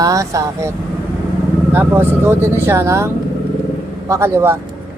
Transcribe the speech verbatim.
sakit. Tapos ikutin niyo siya ng pakaliwa.